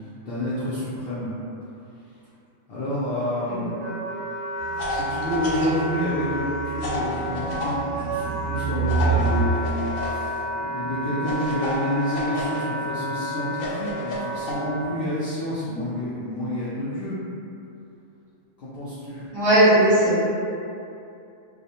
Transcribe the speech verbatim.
d'un être suprême. Alors, euh, si tu veux, aujourd'hui, avec le recul, je suis plus dans le de quelqu'un qui va analyser les choses de façon scientifique. Forcément, plus il y a de science, moins il y a, moins il y a de Dieu. Qu'en penses-tu? Ouais, oui, c'est